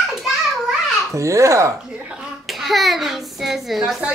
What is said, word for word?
Yeah. Yeah. Cutting scissors.